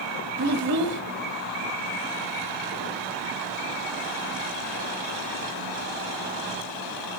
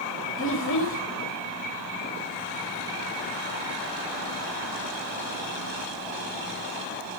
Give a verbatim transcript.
Weasley.